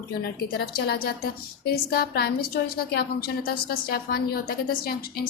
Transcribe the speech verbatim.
Unit की तरफ चला जाता है। फिर इसका प्राइमरी स्टोरेज का क्या फंक्शन होता है, उसका स्टेप वन ये होता है कि द